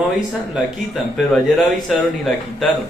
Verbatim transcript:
No avisan, la quitan, pero ayer avisaron y la quitaron.